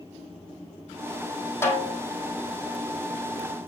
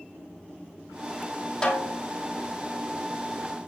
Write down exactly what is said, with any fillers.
(no speech)